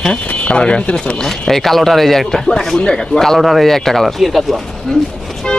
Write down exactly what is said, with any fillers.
হ্যাঁ কালার এই কালোটার এই যে একটা কালোটার এই যে একটা কালার